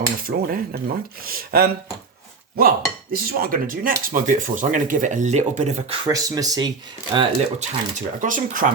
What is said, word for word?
on the floor there, never mind. Um, well, this is what I'm going to do next, my beautifuls. I'm going to give it a little bit of a Christmassy uh, little tang to it. I've got some cranberries.